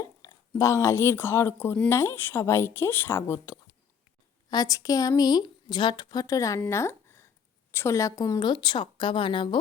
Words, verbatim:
বাঙালির ঘর কন্যায় সবাইকে স্বাগত। আজকে আমি ঝটফট রান্না ছোলা কুমড়োর ছক্কা বানাবো।